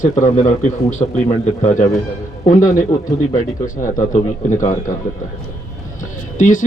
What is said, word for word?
ਇਸੇ ਤਰ੍ਹਾਂ ਦੇ ਨਾਲ ਕੋਈ ਫੂਡ ਸਪਲੀਮੈਂਟ ਦਿੱਤਾ ਜਾਵੇ, ਉਹਨਾਂ ਨੇ ਉੱਥੋਂ ਦੀ ਮੈਡੀਕਲ ਸਹਾਇਤਾ ਤੋਂ ਵੀ ਇਨਕਾਰ ਕਰ ਦਿੱਤਾ ਹੈ। ਤੀਸਰੀ